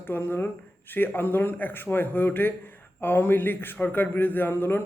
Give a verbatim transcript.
আন্দোলন, সেই আন্দোলন একসময় হয়ে ওঠে আওয়ামী লীগ সরকার বিরোধী আন্দোলন।